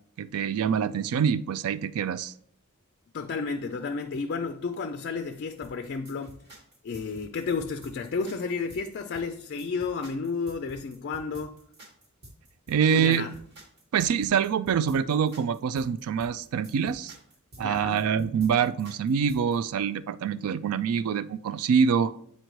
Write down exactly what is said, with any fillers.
que te llama la atención y pues ahí te quedas. Totalmente, totalmente. Y bueno, tú cuando sales de fiesta, por ejemplo, eh, ¿qué te gusta escuchar? ¿Te gusta salir de fiesta? ¿Sales seguido, a menudo, de vez en cuando? ¿O ya Eh, nada? pues sí, salgo, pero sobre todo como a cosas mucho más tranquilas, a ¿Ya? algún bar con los amigos, al departamento de algún amigo, de algún conocido.